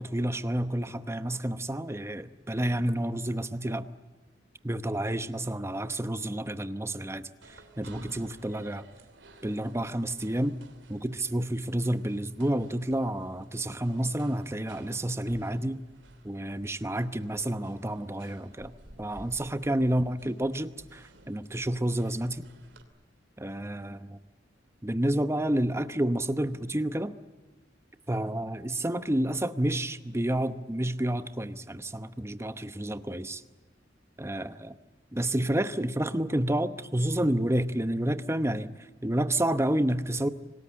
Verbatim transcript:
طويلة شوية وكل حباية ماسكة نفسها، يعني بلاقي يعني ان هو الرز البسمتي لا، بيفضل عايش مثلا، على عكس الرز الابيض المصري العادي. يعني انت ممكن تسيبه في التلاجة بالاربع خمس ايام، ممكن تسيبه في الفريزر بالاسبوع وتطلع تسخنه مثلا هتلاقيه لا لسه سليم عادي، ومش معجن مثلا او طعمه اتغير او كده. فانصحك يعني لو معاك البادجت انك تشوف رز بسمتي. آه، بالنسبة بقى للأكل ومصادر البروتين وكده، فالسمك للأسف مش بيقعد مش بيقعد كويس، يعني السمك مش بيقعد في الفريزر كويس. آه، بس الفراخ الفراخ ممكن تقعد، خصوصا الوراك، لأن الوراك فاهم يعني، الوراك صعب قوي إنك تسوي